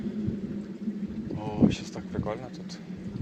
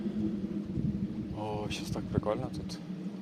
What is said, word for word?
О, сейчас так прикольно тут.